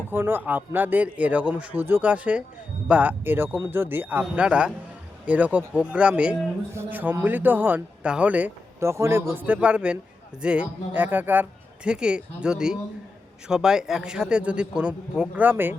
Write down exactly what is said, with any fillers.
কখনো আপনাদের এরকম সুযোগ আসে বা এরকম যদি আপনারা এরকম প্রোগ্রামে সম্মিলিত হন, তাহলে তখনই বুঝতে পারবেন যে একাকার থেকে যদি সবাই একসাথে যদি কোনো প্রোগ্রামে